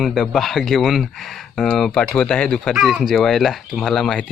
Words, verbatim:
डब्बा घेऊन पाठवत आहे दुपारचे जेवायला. तुम्हाला माहिती